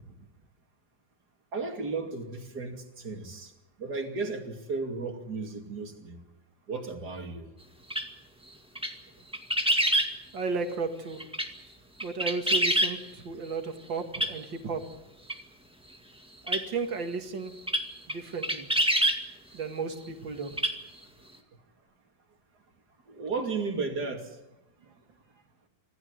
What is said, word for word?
I like a lot of different things, but I guess I prefer rock music mostly. What about you? I like rock too, but I also listen to a lot of pop and hip hop. I think I listen differently than most people do. What do you mean by that?